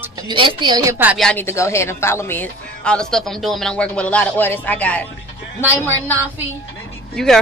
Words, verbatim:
If you S T L Hip Hop, y'all need to go ahead and follow me. All the stuff I'm doing, and I'm working with a lot of artists. I got Nightmare Nafi. You got